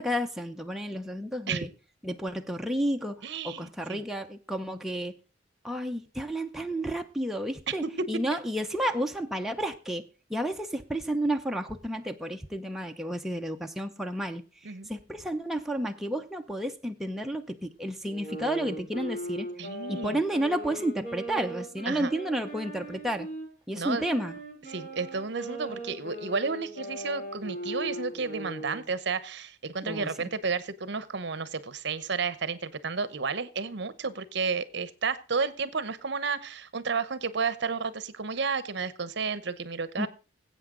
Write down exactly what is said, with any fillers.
cada acento, ponen los acentos de, de Puerto Rico o Costa Rica, sí. Como que, ay, te hablan tan rápido, ¿viste? Y no, y encima usan palabras que, y a veces se expresan de una forma, justamente por este tema de que vos decís de la educación formal, uh-huh. se expresan de una forma que vos no podés entender lo que te, el significado de lo que te quieren decir, y por ende no lo podés interpretar, o sea, si no Ajá. lo entiendo no lo puedo interpretar, y es no, un tema. Sí, es todo un asunto porque igual es un ejercicio cognitivo y yo siento que es demandante, o sea, encuentro oh, que de repente sí. pegarse turnos como, no sé, pues seis horas de estar interpretando, igual es, es mucho porque estás todo el tiempo, no es como una, un trabajo en que pueda estar un rato así como ya, que me desconcentro, que miro acá,